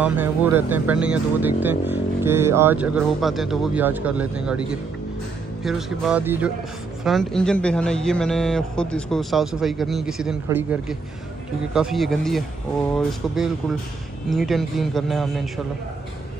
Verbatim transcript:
काम है वो रहते हैं, पेंडिंग है, तो वो देखते हैं कि आज अगर हो पाते हैं तो वो भी आज कर लेते हैं गाड़ी के। फिर उसके बाद ये जो फ्रंट इंजन पे है ना, ये मैंने ख़ुद इसको साफ़ सफाई करनी है किसी दिन खड़ी करके, क्योंकि काफ़ी ये गंदी है और इसको बिल्कुल नीट एंड क्लीन करना है हमने इंशाल्लाह।